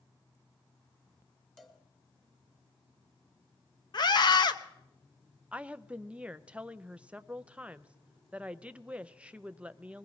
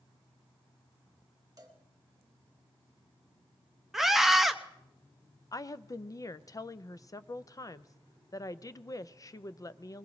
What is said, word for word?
I have been near telling her several times that I did wish she would let me alone.